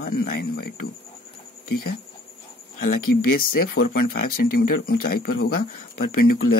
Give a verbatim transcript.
Nine by two, ठीक है। हालांकि बेस से फोर पॉइंट फाइव सेंटीमीटर ऊंचाई पर होगा, परपेंडिकुलर